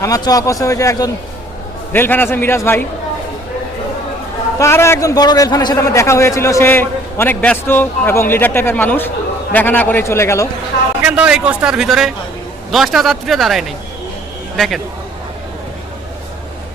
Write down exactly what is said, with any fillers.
আমার চপ আছে ওই যে একজন রেল ফ্যান আছে মিরাজ ভাই, তো আরও একজন বড় রেল ফ্যানের সাথে আমার দেখা হয়েছিল, সে অনেক ব্যস্ত এবং লিডার টাইপের মানুষ, দেখা না করে চলে গেল। দেখেন তো এই কোচটার ভিতরে দশটা যাত্রীও দাঁড়ায় নেই, দেখেন।